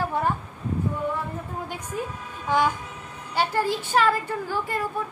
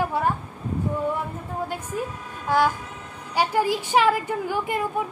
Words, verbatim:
ভরা। তো আমি সত্যি করে দেখছি একটা রিক্সা আরেকজন লোকের উপর